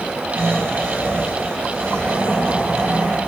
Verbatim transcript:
(no speech)